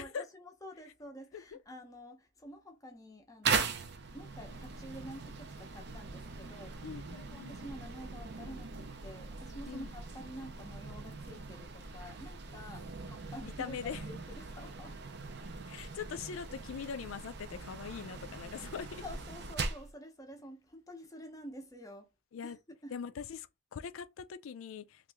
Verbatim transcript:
私もそうですそうですあのその他にあのなんか鉢植えの一つか買ったんですけど、うん、私も名前が分からなくて、私もその葉っぱになんか模様がついてるとか、なんか葉っぱ見た目でちょっと白と黄緑混ざってて可愛いなとか、なんかそういうそうそうそうそう、それそれそ本当にそれなんですよ。いやでも私これ買った時に